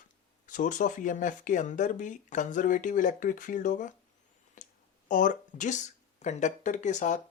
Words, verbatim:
source of EMF के अंदर भी कंजर्वेटिव इलेक्ट्रिक फील्ड होगा और जिस कंडक्टर के साथ